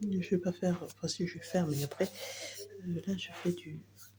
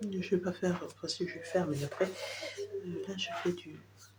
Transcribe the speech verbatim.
Je vais pas faire, enfin si je vais faire, mais après, euh, là je fais du